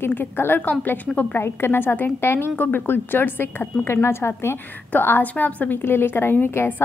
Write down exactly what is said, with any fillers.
skin के colour complexion को bright करना चाहते हैं, टैनिंग को बिल्कुल जड़ से ख़त्म करना चाहते हैं, तो आज मैं आप सभी के लिए लेकर आई हूँ एक ऐसा